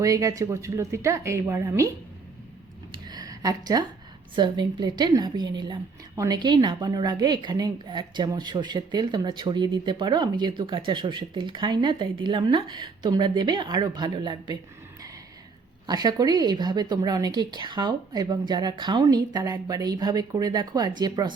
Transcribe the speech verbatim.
হয়ে গেছে কচুরলতিটা। এইবার আমি একটা সার্ভিং প্লেটে নামিয়ে নিলাম। অনেকেই নামানোর আগে এখানে এক চামচ সর্ষের তেল তোমরা ছড়িয়ে দিতে পারো। আমি যেহেতু কাঁচা সর্ষের তেল খাই না তাই দিলাম না, তোমরা দেবে, আরও ভালো লাগবে। আশা করি এইভাবে তোমরা অনেকেই খাও, এবং যারা খাওনি তারা একবার এইভাবে করে দেখো। আর যে প্রসেস